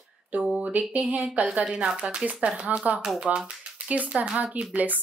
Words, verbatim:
तो देखते हैं कल का दिन आपका किस तरह का होगा, किस तरह की ब्लेस